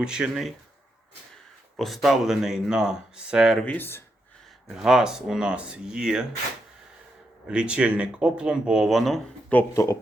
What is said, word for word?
Включений, поставлений на сервіс, газ у нас є, лічильник опломбовано, тобто